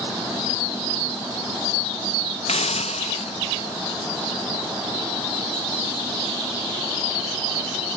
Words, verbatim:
(no speech)